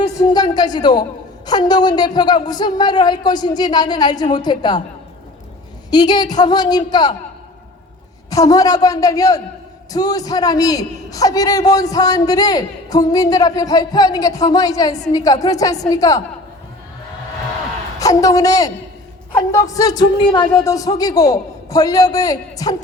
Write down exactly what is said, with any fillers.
그 순간까지도 한동훈 대표가 무슨 말을 할 것인지 나는 알지 못했다. 이게 담화입니까? 담화라고 한다면 두 사람이 합의를 본 사안들을 국민들 앞에 발표하는 게 담화이지 않습니까? 그렇지 않습니까? 한동훈은 한덕수 총리마저도 속이고 권력을 찬